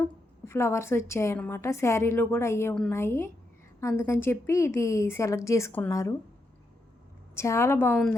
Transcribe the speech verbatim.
Flowers వచ్చాయి అన్నమాట. శారీలో కూడా అయ్యే ఉన్నాయి, అందుకని చెప్పి ఇది సెలెక్ట్ చేసుకున్నారు. చాలా బాగుంది.